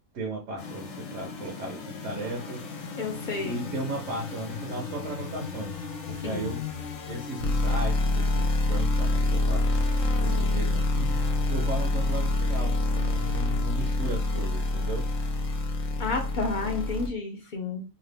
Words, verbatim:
ter uma parte para você para colocar o tipo de tarefas. Eu sei. E ter uma parte lá no final só para anotações. Porque aí eu, esses insights, esses ganhos para transformar eu falo tanto lá no final. Não mistura as coisas, entendeu? Ah, tá, entendi, sim.